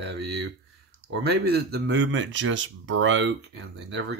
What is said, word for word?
have you. Or maybe the, the movement just broke and they never